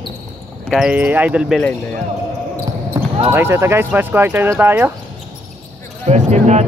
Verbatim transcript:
Kay Idol Belen. Ayan. Okay, so ito guys, first quarter na tayo. First game natin.